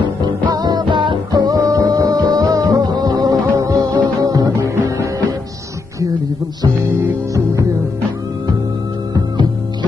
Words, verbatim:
Can't even speak to him.